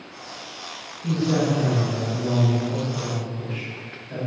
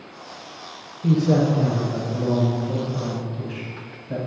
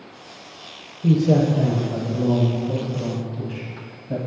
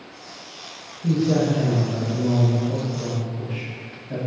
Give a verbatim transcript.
Exactly, uh, long post-grad push.